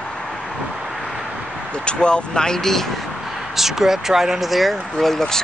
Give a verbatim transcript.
The twelve ninety script right under there really looks